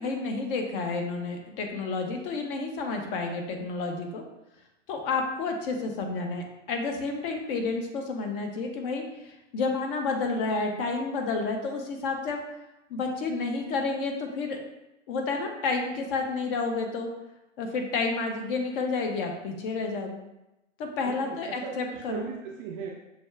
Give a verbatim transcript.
कहीं नहीं देखा है इन्होंने टेक्नोलॉजी, तो ये नहीं समझ पाएंगे टेक्नोलॉजी को। तो आपको अच्छे से समझाना है। At the same time parents को समझना चाहिए कि भाई ज़माना बदल रहा है, टाइम बदल रहा है, तो उस हिसाब से अब बच्चे नहीं करेंगे तो फिर होता है ना, टाइम के साथ नहीं रहोगे तो अ, फिर टाइम आगे निकल जाएगी, आप पीछे रह जाओगे। तो पहला तो बिल्कुल, अच्छा एक्सेप्ट करो। स्टोरीज़ ऐसी हैं